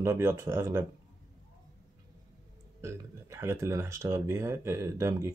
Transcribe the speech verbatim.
الابيض في اغلب الحاجات اللي انا هشتغل بيها، دمج